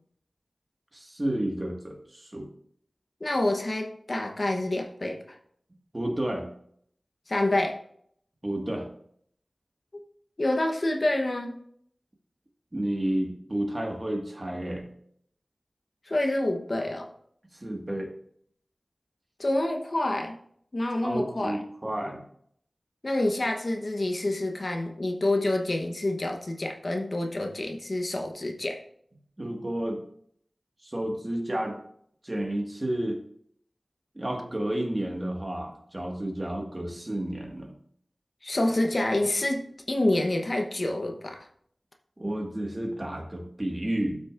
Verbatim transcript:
是一个整数。那我猜大概是两倍吧。不对。三倍。不对。有到四倍吗？你不太会猜诶。所以是五倍哦。四倍。怎么那么快？哪有那么快？超级快。那你下次自己试试看，你多久剪一次脚趾甲，跟多久剪一次手指甲？如果手指甲剪一次要隔一年的话，脚趾甲要隔四年了。手指甲一次一年也太久了吧？我只是打个比喻。